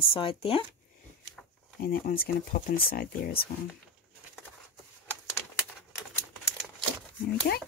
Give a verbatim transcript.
side there, and that one's going to pop inside there as well. There we go.